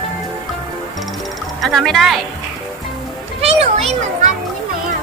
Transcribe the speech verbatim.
เราทำไม่ได้ให้หนูอีกหนึ่งอันได้ไหมอ่ะ